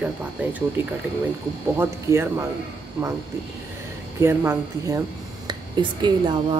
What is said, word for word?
कर पाते हैं। छोटी कटिंग में इनको बहुत केयर मांग मांगती केयर मांगती है। इसके अलावा